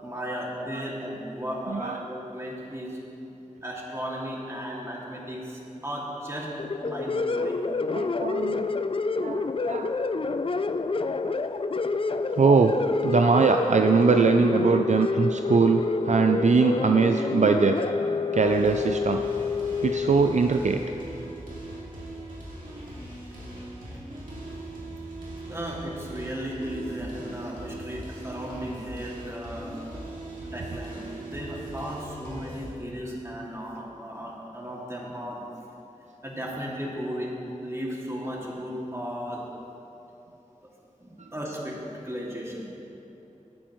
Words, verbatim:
My their work environment is astronomy and mathematics are just mind blowing. Oh, the Maya. I remember learning about them in school and being amazed by their calendar system. It's so intricate. Uh, it's really is and uh, mystery surrounding their uh, technology. There are so many theories, and none of, uh, none of them are uh, definitely proving leave so much room or uh, speculation.